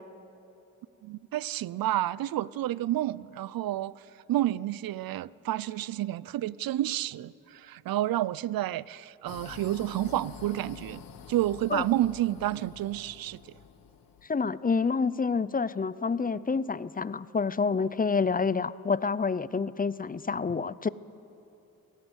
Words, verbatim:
还行吧，但是我做了一个梦，然后梦里那些发生的事情感觉特别真实，然后让我现在呃有一种很恍惚的感觉，就会把哦，梦境当成真实世界。是吗？你梦境做了什么？方便分享一下吗？或者说我们可以聊一聊，我待会儿也给你分享一下我这